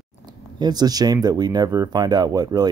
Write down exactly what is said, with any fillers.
It's a shame that we never find out what really